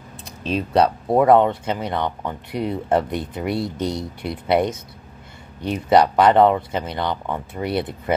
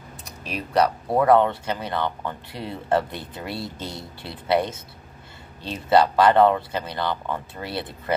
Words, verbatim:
You've got four dollars coming off on two of the three D toothpaste. You've got five dollars coming off on three of the credit.